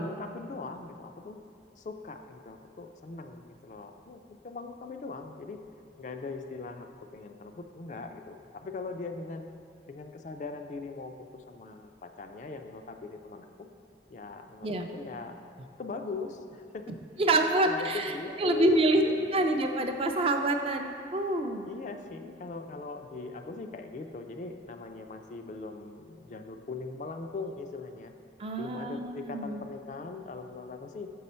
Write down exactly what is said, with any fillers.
takut doang gitu, aku tuh suka gitu, aku tuh seneng gitu loh, aku cuma kami doang, jadi nggak ada istilah aku pengen ngerebut, enggak gitu. Tapi kalau dia dengan dengan kesadaran diri mau putus sama pacarnya yang notabene teman aku, ya menurut aku Iya. ya itu bagus. Ya ampun, Ya itu sih. ini lebih milih kita nih daripada persahabatan. Uh. Iya sih, kalau kalau di aku sih kayak gitu. Jadi namanya masih belum janur kuning melengkung istilahnya, belum ada ikatan Ah. pernikahan. Kalau menurut aku sih